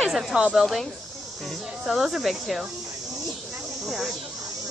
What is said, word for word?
You guys have tall buildings, mm-hmm. So those are big too. Yeah.